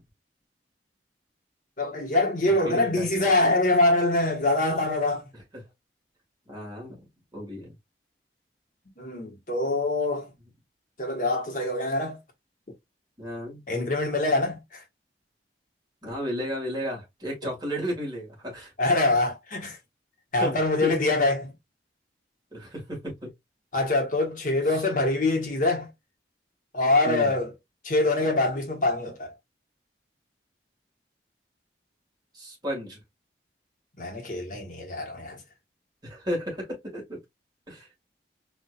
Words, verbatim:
तो यार ये बोलते हैं ना, डीसी से आया है ये मार्वल में ज्यादा आता था। हाँ वो भी है। हम्म, तो चलो जवाब तो सही हो गया मेरा। हाँ इंक्रीमेंट मिलेगा ना? हाँ मिलेगा मिलेगा, एक चॉकलेट भी मिलेगा। अरे वाह, यहाँ पर मुझे भी दिया था। अच्छा, तो छेदों से भरी हुई ये चीज है, और हम्म, छेद होने के बाद भी इसमें पानी होता है। स्पंज। मैंने खेलना ही नहीं है, जा रहा हूँ यहाँ से।